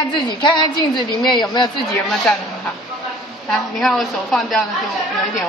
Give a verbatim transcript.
看自己，看看镜子里面有没有自己有没有站得很好。来，你看我手放掉了，就有一点。